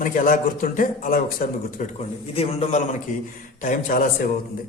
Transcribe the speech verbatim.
మనకి ఎలా గుర్తుంటే అలా ఒకసారి మీరు గుర్తుపెట్టుకోండి. ఇది ఉండడం వల్ల మనకి టైం చాలా సేవ్ అవుతుంది.